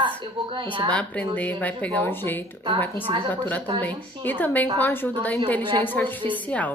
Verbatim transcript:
eu vou ganhar, você vai aprender, vai pegar o jeito, tá? E vai conseguir faturar também. E também tá? com a ajuda Tô da inteligência artificial.